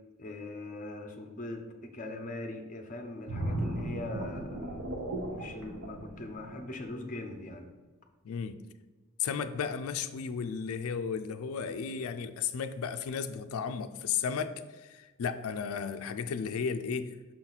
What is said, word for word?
آه، صبيط، كالاماري، فاهم الحاجات اللي هي مش ما كنت ما احبش ادوس جامد يعني. امم سمك بقى مشوي، واللي هو اللي هو ايه يعني، الاسماك بقى في ناس بتتعمق في السمك. لا انا الحاجات اللي هي الايه